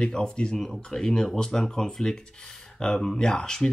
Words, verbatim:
Blick auf diesen Ukraine-Russland-Konflikt ähm, ja, spielt